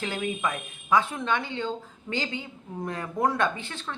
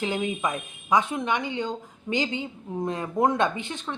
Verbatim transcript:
ছেলে মেয়েই পায়। ভাসুর না নিলেও মেবি বোনরা, বিশেষ করে